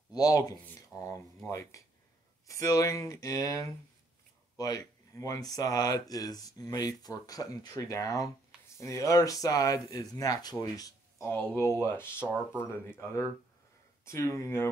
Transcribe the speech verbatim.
logging, um, like filling in, like one side is made for cutting the tree down, and the other side is naturally a little less sharper than the other to, you know,